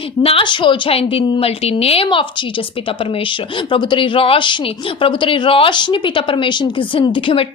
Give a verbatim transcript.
नाश हो जाए in the multi name of Jesus. पिता परमेश्वर प्रभु तेरी रोशनी, प्रभु तेरी रोशनी पिता परमेश्वर की जिंदगी में